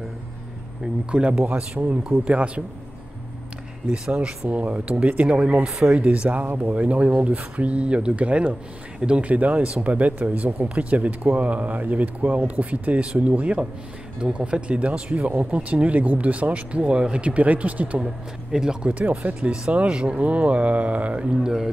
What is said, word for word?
une collaboration, une coopération. Les singes font tomber énormément de feuilles des arbres, énormément de fruits, de graines. Et donc les daims, ils ne sont pas bêtes, ils ont compris qu'il y avait de quoi, il y avait de quoi en profiter et se nourrir. Donc en fait, les daims suivent en continu les groupes de singes pour récupérer tout ce qui tombe. Et de leur côté, en fait, les singes ont euh, une